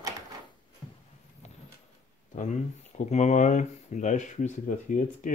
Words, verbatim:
Dann gucken wir mal, wie leicht füßig das hier jetzt geht.